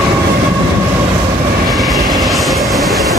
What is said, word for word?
(no speech)